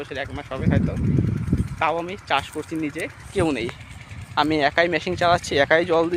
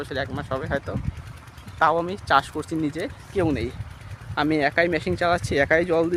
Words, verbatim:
এক মাস হবে হয়তো, তাও আমি চাষ করছি নিজে, কেউ নেই, আমি একাই মেশিন চালাচ্ছি, একাই জল